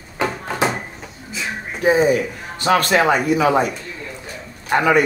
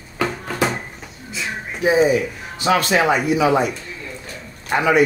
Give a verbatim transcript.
Yeah. So I'm saying, like, you know, like, I know they